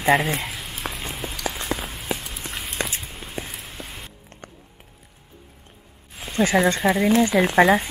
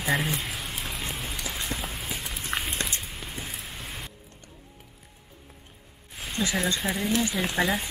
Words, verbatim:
Tarde. Pues a los jardines del palacio